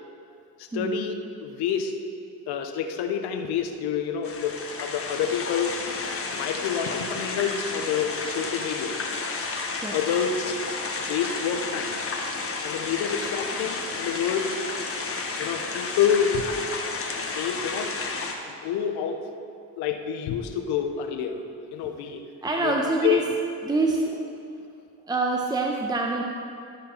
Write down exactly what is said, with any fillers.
study waste, uh, like study time waste. You, you know, the other, other people might be watching something else on the social media. Others waste work time. And the media distraction in the world, you know, people they do not go out like we used to go earlier. You know, we And we also this this uh, self damage